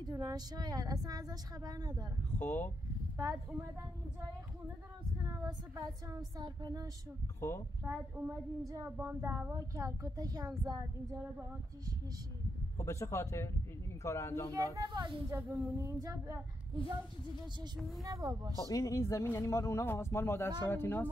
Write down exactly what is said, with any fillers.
میدونن شاید اصلا ازش خبر ندارم. خب بعد اومدن اینجا یه خونه درست کنن واسه بچه‌ام سرپناهشون. خب بعد اومد اینجا بام دعوا کرد، کتکم زد، اینجا رو با آتیش کشید. خب به چه خاطر این کارو انجام داد؟ میگه نباید اینجا بمونی، اینجا ب... اینجا که جلو چشمونی نباید باشه. خب این این زمین یعنی مال اوناست، مال مادر شوهرت ایناست؟